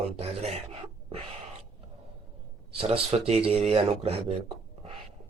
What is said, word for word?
ಅಂತಾದರೆ ಸರಸ್ವತಿ ದೇವಿಯ ಅನುಗ್ರಹ ಬೇಕು.